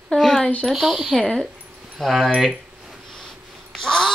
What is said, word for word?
Elijah, don't hit. Hi.